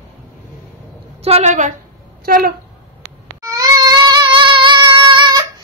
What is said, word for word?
চলো এবার চলো।